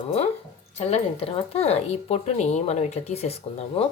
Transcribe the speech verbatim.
చల్లారిన తర్వాత ఈ పొట్టుని మనం ఇట్లా తీసేసుకుందాము.